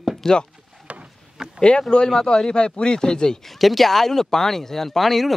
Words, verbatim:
જો એક ડોલમાં તો હરીફાઈ પૂરી થઈ જાય, કેમ કે આ રહ્યું ને પાણી છે અને પાણી રહ્યું ને